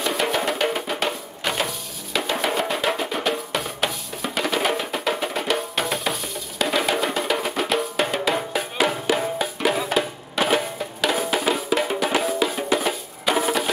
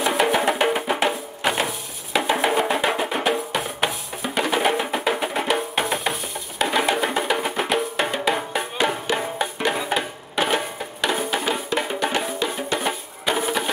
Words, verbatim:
(no speech)